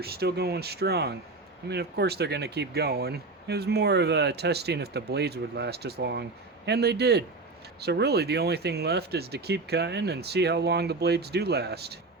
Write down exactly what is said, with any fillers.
Still going strong. I mean, of course they're going to keep going. It was more of a testing if the blades would last as long, and they did. So really the only thing left is to keep cutting and see how long the blades do last.